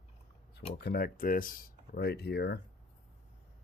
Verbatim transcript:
So we'll connect this right here.